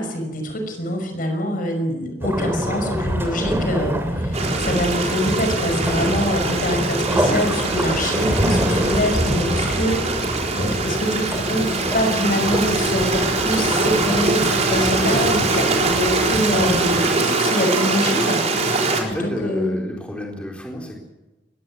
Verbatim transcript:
C'est des trucs qui n'ont finalement euh, aucun sens, aucune logique. Euh, ça va nous donner tête, quoi. C'est vraiment euh, faire une spéciale sur le marché, sur le web, sur le discours. Est-ce que tu trouves pas finalement que ça va plus s'évoluer sur la logique? En fait, le, le problème de fond, c'est que